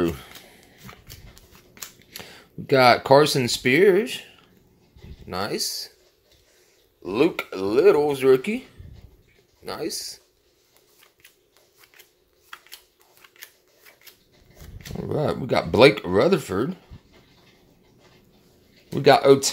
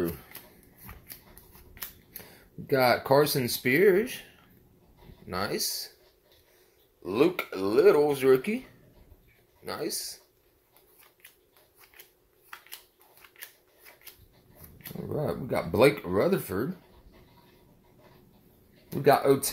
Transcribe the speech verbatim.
We got Carson Spears. Nice. Luke Little's rookie. Nice. All right, we got Blake Rutherford. We got Otani.